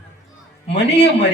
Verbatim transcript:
ಮನೆಗೆ ಮರಿ